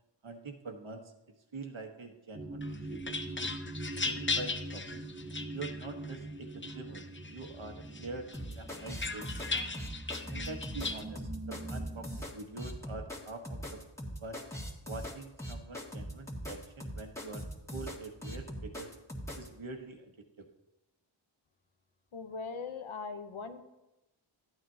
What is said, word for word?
hunting for months. It feels like a genuine gamified shopping. You're not just a consumer, you are a shared campaign based system. And let's be honest, the unpopular videos are half of the fun. Watching someone's genuine reaction when you are pulled a rare trigger is weirdly addictive. Well, I want